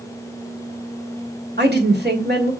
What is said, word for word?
I didn't think men